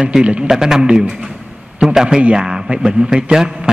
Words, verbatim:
chi là chúng ta có năm điều. Chúng ta phải già, phải bệnh, phải chết, phải